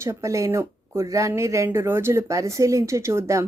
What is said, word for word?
చెప్పలేను. గుర్రాన్ని రెండు రోజులు పరిశీలించి చూద్దాం.